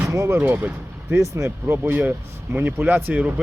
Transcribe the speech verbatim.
письмове робить, тисне, пробує маніпуляції робити.